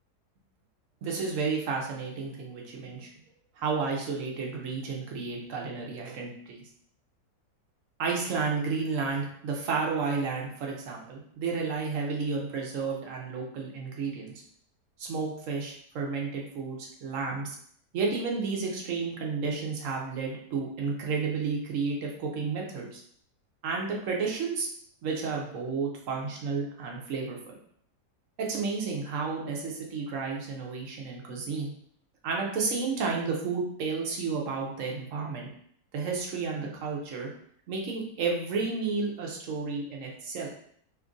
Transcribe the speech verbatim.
This is very fascinating thing which you mentioned. How isolated region create culinary identities. Iceland, Greenland, the Faroe Island, for example, they rely heavily on preserved and local ingredients. Smoked fish, fermented foods, lamps. Yet even these extreme conditions have led to incredibly creative cooking methods and the traditions which are both functional and flavorful. It's amazing how necessity drives innovation in cuisine. And at the same time, the food tells you about the environment, the history, and the culture, making every meal a story in itself.